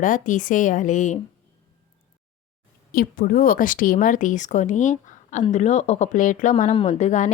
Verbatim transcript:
కూడా తీసేయాలి. ఇప్పుడు ఒక స్టీమర్ తీసుకొని అందులో ఒక ప్లేట్లో మనం ముందుగానే